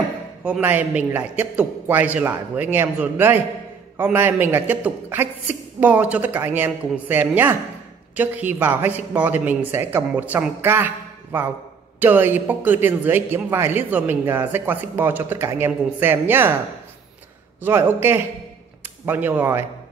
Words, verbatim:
Hôm nay mình lại tiếp tục quay trở lại với anh em rồi đây. Hôm nay mình lại tiếp tục hack xích bo cho tất cả anh em cùng xem nhá. Trước khi vào hack xích bo thì mình sẽ cầm một trăm k vào chơi poker trên dưới, kiếm vài lít rồi mình rách qua xích bo cho tất cả anh em cùng xem nhá. Rồi ok, bao nhiêu rồi?